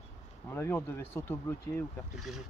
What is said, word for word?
À mon avis, on devait s'auto-bloquer ou faire quelque chose.